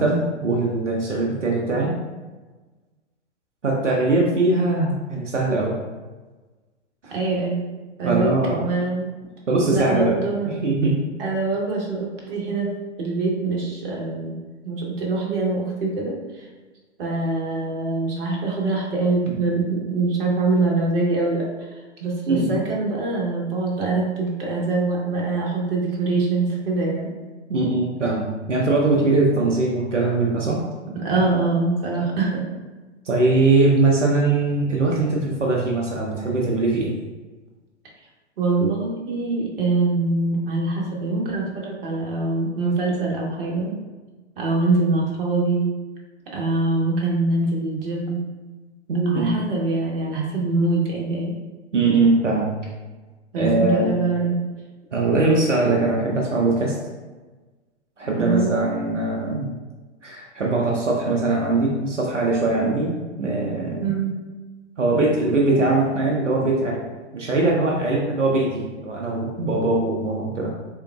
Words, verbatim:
والشريك التاني بتاعي. فالتغيير فيها كان سهل أوي. ايوه ايوه فاللي فاهمك هو ما. في نص لا ساعة انا غالبا. برضو انا برضو عشان اختي هنا في البيت، مش مش كنت لوحدي انا واختي وكده. فمش عارفه اخد راحتي قوي، مش عارفه اعمل على مزاجي قوي بقى. بس في م- السكن بقى بقعد بقى ارتب، ازوق بقى، احط ديكوريشنز كده يعني. م- م، فاهم، يعني انت برضه بتميلي للتنظيم والكلام من ده صح؟ اه اه بصراحه. طيب مثلا الوقت اللي انت بتبقي فاضية فيه مثلا بتحبي تعملي فيه ايه؟ والله أم، على حسب يعني، ممكن اتفرج على مسلسل او حاجه، او انزل مع اصحابي، آه ممكن ننزل الجيم. على م- حسب يعني، على حسب المود يعني فاهم. م- م، فاهم. بس انت آه بتحب اعمل ايه؟ والله بص اقول لك انا بحب اسمع بودكاست. بحب مهم. مثلا آه، بحب اقعد على السطح مثلا، عندي السطح عالي شويه عندي. آه مم. هو بيت البيت بتاعنا احنا يعني اللي هو بيت عائلة. مش عيلة اللي هو عيلتنا اللي هو بيتي اللي هو انا وبابا وماما كده.